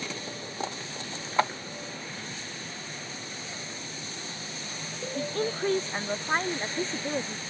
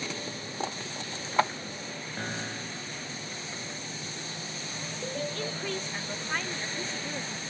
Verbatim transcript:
It increases and refinement of visibility